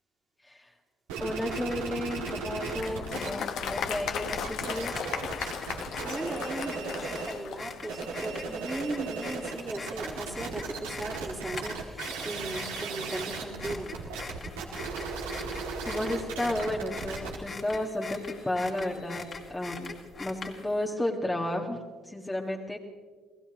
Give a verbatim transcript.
Hola Jocelyn, ¿cómo vas tú? ¿Cómo, cómo te ha ido en estos días? Hola, hola, pues súper bien, bien, sí, hace, hace ratito estaba pensando en comunicarme contigo. ¿Cómo has estado? Bueno, yo, yo estaba bastante ocupada, la verdad, am, más con todo esto del trabajo. Sinceramente,